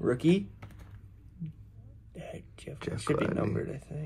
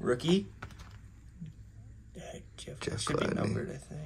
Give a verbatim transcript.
Rookie. Jeff, Jeff should Gladney. Be numbered, I think.